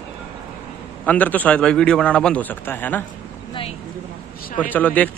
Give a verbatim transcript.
अंदर तो शायद भाई वीडियो बनाना बंद हो सकता है ना? नहीं, पर चलो देखते